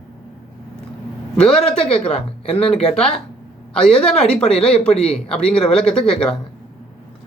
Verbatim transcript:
விவரத்தை கேட்குறாங்க. என்னன்னு கேட்டால் அது எதன் அடிப்படையில் எப்படி அப்படிங்கிற விளக்கத்தை கேட்குறாங்க.